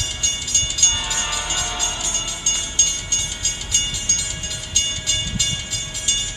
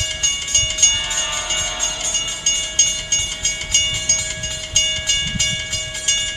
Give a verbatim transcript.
(no speech)